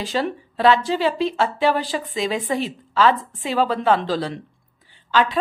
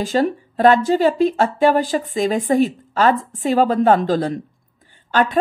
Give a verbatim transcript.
राज्यव्यापी अत्यावश्यक सेवेसहित आज सेवा बंद आंदोलन। अठरा